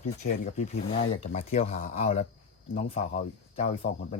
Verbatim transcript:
พี่เชนกับพี่พิมเนี่ยอยากจะมาเที่ยวหาอ้าวแล้วน้องสาวเขาเจ้าอีกสองคนไป